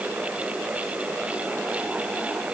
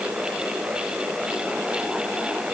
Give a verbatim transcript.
(no speech)